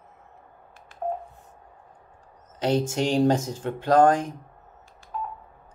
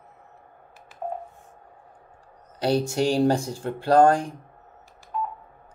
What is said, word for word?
eighteen, message reply.